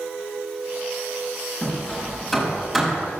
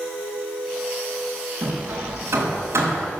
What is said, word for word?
(no speech)